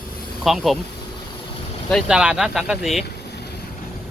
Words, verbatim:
คลองถมในตลาดนัดสังกะสี